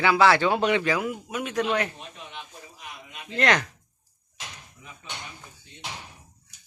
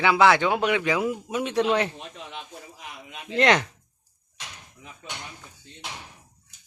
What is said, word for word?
นำบ้าจะมาเบิ่งเดี๋ยวมันมีแต่หน่วยเนี่ย